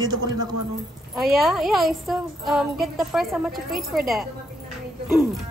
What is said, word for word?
Dito ko rin nakuha nun. Oh yeah? Yeah, so um, get the price how much you paid for that.